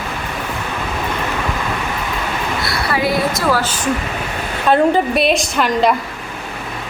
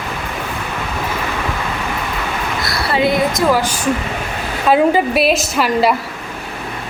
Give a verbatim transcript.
হারিয়ে গেছে ওয়াশরুম। আর রুমটা বেশ ঠান্ডা,